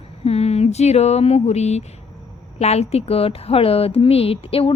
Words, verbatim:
जिरं, मोहरी, लाल तिखट, हळद, मीठ एवढं